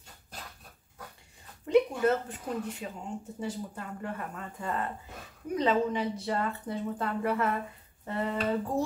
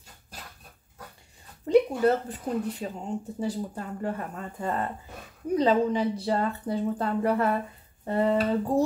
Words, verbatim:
ولي كولور باش تكون ديفيرونت تنجموا تعملوها معناتها ملونه نجاح، تنجموا تعملوها